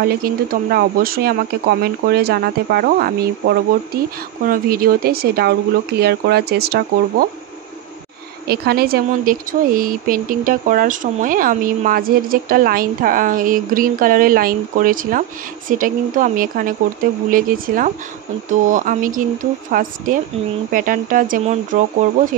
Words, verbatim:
তাহলে কিন্তু তোমরা অবশ্যই আমাকে কমেন্ট করে জানাতে পারো। আমি পরবর্তী কোনো ভিডিওতে সেই ডাউটগুলো ক্লিয়ার করার চেষ্টা করব। এখানে যেমন দেখছো এই পেন্টিংটা করার সময় আমি মাঝের যে একটা লাইন গ্রিন কালারের লাইন করেছিলাম সেটা কিন্তু আমি এখানে করতে ভুলে গেছিলাম। তো আমি কিন্তু ফার্স্টে প্যাটার্নটা যেমন ড্র করব